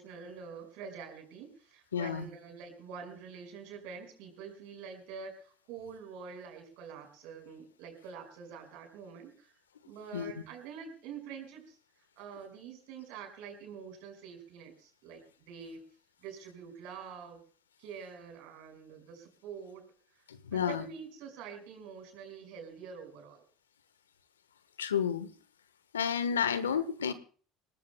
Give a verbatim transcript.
emotional uh, fragility. Yeah. When uh, like one relationship ends, people feel like their whole world life collapses, like collapses at that moment. But Hmm. I feel like in friendships, uh, these things act like emotional safety nets. Like they distribute love, care, and the support, and that Yeah. makes society emotionally healthier overall. True. And I don't think